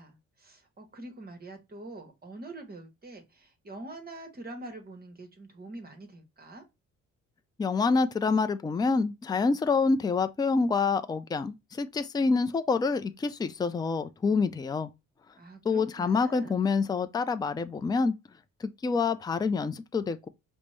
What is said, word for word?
어 그리고 말이야 또 언어를 배울 때 영화나 드라마를 보는 게 좀 도움이 많이 될까? 영화나 드라마를 보면 자연스러운 대화 표현과 억양, 실제 쓰이는 속어를 익힐 수 있어서 도움이 돼요. 아 또 자막을 그렇구나. 보면서 따라 말해보면 듣기와 발음 연습도 되고